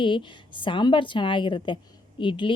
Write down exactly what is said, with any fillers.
ಸಾಂಬಾರು ಚೆನ್ನಾಗಿರುತ್ತೆ. ಇಡ್ಲಿ